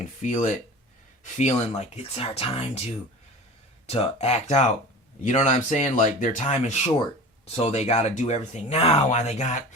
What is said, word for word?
and feel it, feeling like it's our time to to act out. You know what I'm saying? Like their time is short, so they got to do everything now while they got